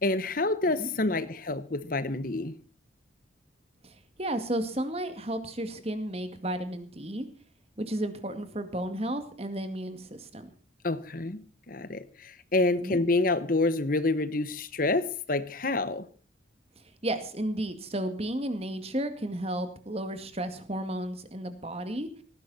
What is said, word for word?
And how does sunlight help with vitamin D? Yeah, so sunlight helps your skin make vitamin D, which is important for bone health and the immune system. Okay, got it. And can Mhm. being outdoors really reduce stress? Like how? Yes, indeed. So being in nature can help lower stress hormones in the body.